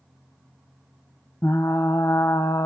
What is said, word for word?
Ah.